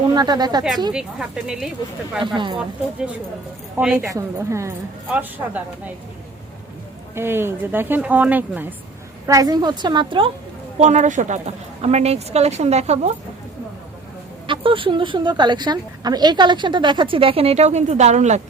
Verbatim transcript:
ওন্নাটা দেখাচ্ছি, হাতে নিলেই বুঝতে পারবা কত যে সুন্দর, অনেক সুন্দর। হ্যাঁ অসাধারণ। এই যে দেখেন অনেক নাইস। প্রাইসিং হচ্ছে মাত্র পনেরোশো টাকা। আমরা নেক্সট কালেকশন দেখাবো। এত সুন্দর সুন্দর কালেকশন। আমি এই কালেকশনটা দেখাচ্ছি, দেখেন এটাও কিন্তু দারুণ লাগছে।